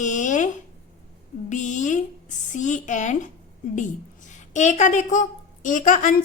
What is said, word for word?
A B C and D. ए का देखो, ए का